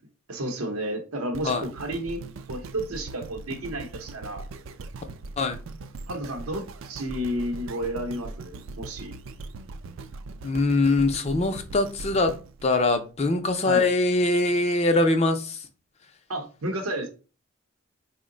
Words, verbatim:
そうですよね。だからもしこう仮にこう一つしかこうできないとしたら、はい。ハントさんどっちを選びます？もし。うーん、そのふたつだったら文化はい。祭選びます。あ、文化祭です。